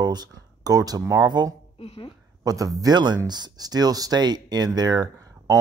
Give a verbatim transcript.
go to Marvel, mm-hmm. but the villains still stay in their